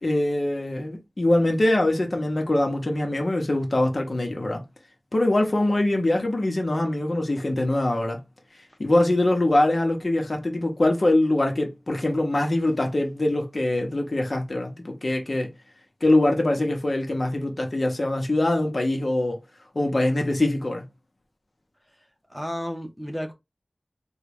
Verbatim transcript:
Eh, igualmente, a veces también me acordaba mucho de mis amigos, me hubiese gustado estar con ellos, ¿verdad? Pero igual fue un muy bien viaje porque hice nuevos amigos, conocí gente nueva, ¿verdad? Y vos así de los lugares a los que viajaste, tipo, ¿cuál fue el lugar que, por ejemplo, más disfrutaste de los que, de los que viajaste, ¿verdad? Tipo, ¿qué, qué, qué lugar te parece que fue el que más disfrutaste, ya sea una ciudad, un país o, o un país en específico, ¿verdad? Ah, mira,